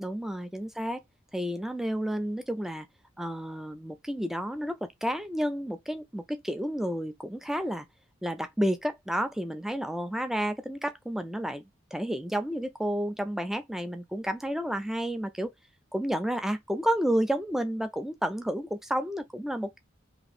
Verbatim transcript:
Đúng rồi, chính xác. Thì nó nêu lên nói chung là, ờ, một cái gì đó nó rất là cá nhân, một cái một cái kiểu người cũng khá là là đặc biệt á. Đó, thì mình thấy là, ồ, hóa ra cái tính cách của mình nó lại thể hiện giống như cái cô trong bài hát này, mình cũng cảm thấy rất là hay, mà, kiểu, cũng nhận ra là, à, cũng có người giống mình và cũng tận hưởng cuộc sống, nó cũng là một